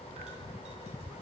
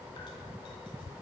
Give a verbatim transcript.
(no speech)